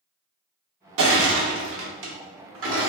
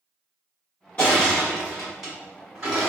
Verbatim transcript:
(no speech)